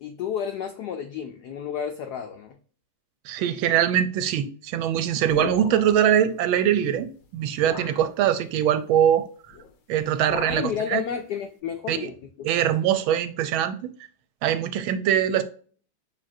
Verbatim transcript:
Y tú eres más como de gym, en un lugar cerrado, ¿no? Sí, generalmente sí, siendo muy sincero. Igual me gusta trotar al, aire al aire libre. Mi ciudad tiene Ah, costa, así que igual puedo eh, trotar en la ay, mira, nada costanera. más que me- mejor. Sí, es hermoso, es impresionante. Hay mucha gente,